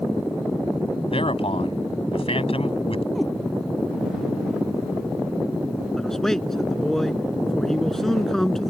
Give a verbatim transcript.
Thereupon, the phantom withdrew. Let us wait, said the boy, for he will soon come to the